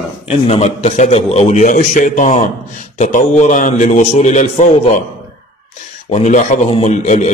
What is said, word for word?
إنما اتخذه أولياء الشيطان تطورا للوصول إلى الفوضى. ونلاحظهم